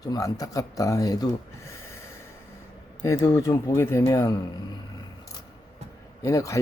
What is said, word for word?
좀 안타깝다. 얘도 얘도 좀 보게 되면 얘네 관련